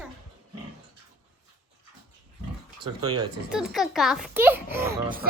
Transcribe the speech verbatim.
Це хто яйця? Тут какавки. Ага.